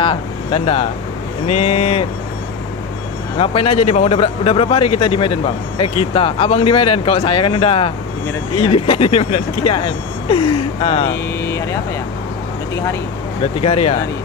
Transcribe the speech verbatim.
Ah, tanda. Ini ngapain aja nih Bang? Udah ber udah berapa hari kita di Medan Bang? Eh kita, Abang di Medan. Kalau saya kan udah di Medan Kian. Di Medan Kian. Ah. Dari hari apa ya? Udah tiga hari. Udah tiga hari ya. Tiga hari.